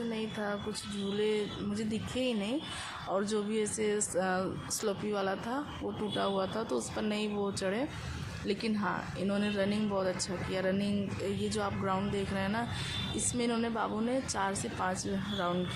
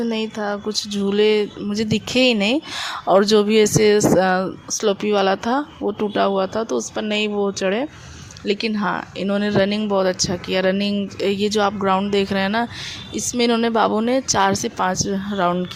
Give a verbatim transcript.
नहीं था, कुछ झूले मुझे दिखे ही नहीं, और जो भी ऐसे स्लोपी वाला था वो टूटा हुआ था, तो उस पर नहीं वो चढ़े। लेकिन हाँ, इन्होंने रनिंग बहुत अच्छा किया। रनिंग ये जो आप ग्राउंड देख रहे हैं ना, इसमें इन्होंने बाबू ने चार से पाँच राउंड